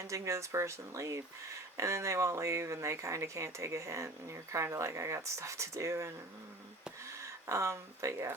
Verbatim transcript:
hinting to this person, leave, and then they won't leave, and they kind of can't take a hint, and you're kind of like, I got stuff to do, and, um, but yeah,